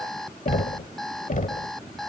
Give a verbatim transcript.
(no speech)